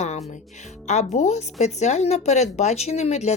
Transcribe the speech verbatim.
або спеціально передбаченими для